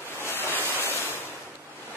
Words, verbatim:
(no speech)